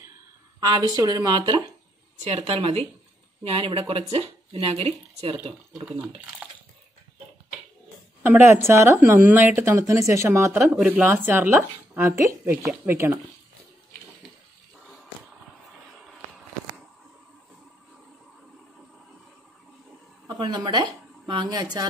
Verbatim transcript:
ആവശ്യമുള്ളത് മാത്രം ചേർത്താൽ മതി. ഞാനിവിടെ കുറച്ച് വിനാഗിരി ചേർത്ത് കൊടുക്കുന്നുണ്ട്. നമ്മുടെ അച്ചാർ നന്നായിട്ട് തണുത്തതിന് ശേഷം മാത്രം ഒരു ഗ്ലാസ് ജാറിൽ ആക്കി വെക്കാം വെക്കണം. അപ്പോൾ നമ്മുടെ മാങ്ങ അച്ചാർ